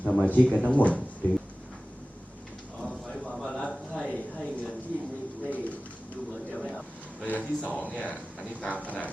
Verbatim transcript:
สมาชิกกันทั้งหมดถึงหมายความว่ารัฐให้ให้เงินที่ไม่ไม่ดูเหมือนจะไม่เอาระยะที่สองเนี่ยอันนี้ตามขนาด